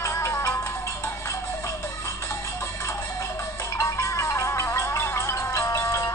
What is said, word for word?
(no speech)